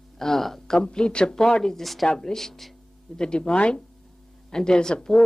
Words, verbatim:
uh, complete rapport is established with the divine, and there is a